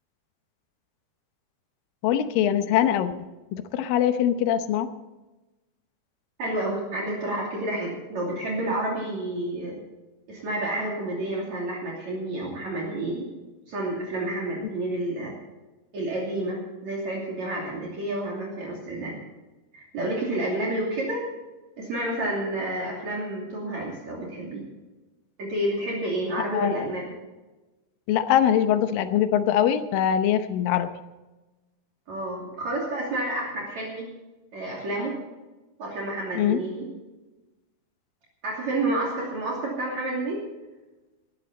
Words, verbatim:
باقول لِك إيه، أنا زهقانة أوي، ما تقترحي عليَّ فيلم كده أسمعه؟ حلو قوي، معاكي اقتراحات كتيرة حلوة. لو بتحبي العربي اسمعي بقى حاجة كوميدية مثلا لأحمد حلمي أو محمد هنيدي، خصوصا أفلام محمد هنيدي ال- القديمة زي صعيدي في الجامعة الأمريكية وهمام في أمستردام. لو ليكي في الأجنبي وكده اسمعي مثلا آه، أفلام توم هانكس لو بتحبيه. انتي بتحبي ايه، عربي ولا آآ أجنبي؟ لأ، ما ليش برضه في الأجنبي برضه أوي، فليّا في العربي. اه خلاص بقى اسمعي بقى أحمد حلمي، آه، أفلامه وأفلام محمد إمم. هنيدي. عارفة فيلم معسكر في المعسكر بتاع محمد هنيدي؟